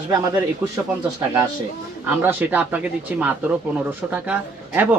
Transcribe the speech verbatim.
আসবে আমাদের একুশশো পঞ্চাশ টাকা আসে, আমরা সেটা আপনাকে দিচ্ছি মাত্র পনেরোশো টাকা এবং